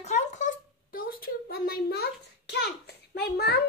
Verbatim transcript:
can't close those two, but my mom can. My mom